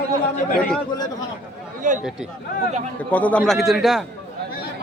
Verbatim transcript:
কত দাম রাখিছেন এটা?